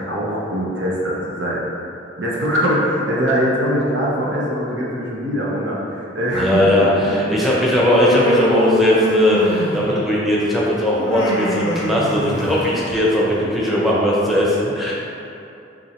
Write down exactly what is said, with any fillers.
auch gut, Tester zu sein. Jetzt bekomme ja, jetzt komme ich gerade vom Essen und du gibst mir schon wieder Hunger. Äh, Ja, ja. Ich habe mich aber ich habe mich aber auch selbst, äh, damit ruiniert. Ich habe jetzt auch einen mordsmäßigen Knast und ich glaube, ich gehe jetzt auch in die Küche und mache was zu essen.